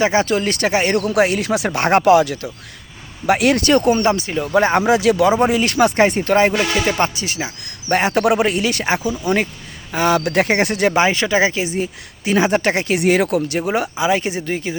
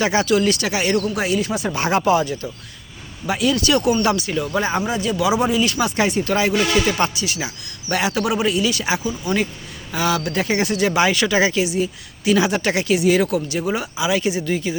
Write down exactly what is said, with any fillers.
টাকা চল্লিশ টাকা এরকম করে ইলিশ মাছের ভাগা পাওয়া যেত, বা এর চেয়েও কম দাম ছিল। বলে আমরা যে বড় বড় ইলিশ মাছ খাইছি তোরা এগুলো খেতে পাচ্ছিস না, বা এত বড় বড় ইলিশ এখন অনেক দেখা গেছে যে বাইশশো টাকা কেজি, তিন হাজার টাকা কেজি এরকম, যেগুলো আড়াই কেজি দুই কেজি